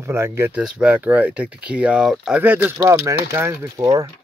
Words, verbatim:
Hoping I can get this back right. Take the key out. I've had this problem many times before.